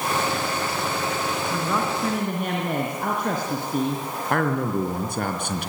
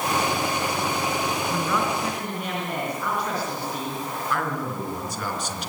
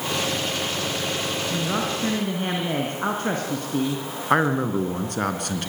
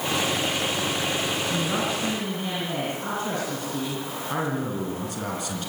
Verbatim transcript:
I'm not turning to ham and eggs. I'll trust you, Steve. I remember once absent